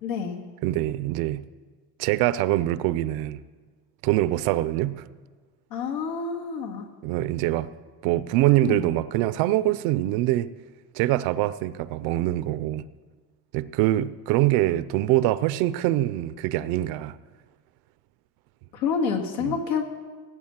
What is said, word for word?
네. 근데 이제 제가 잡은 물고기는 돈으로 못 사거든요. 아, 그래서 이제 막 뭐 부모님들도 막 그냥 사 먹을 수는 있는데 제가 잡아왔으니까 막 먹는 거고 이제 그 그런 게 돈보다 훨씬 큰 그게 아닌가. 그러네요. 생각해